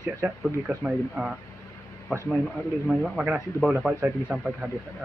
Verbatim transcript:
siap-siap pergi ke Semaim. Uh, pas Semaim, Semaim makan nasi tu barulah saya pergi sampai ke Hadis.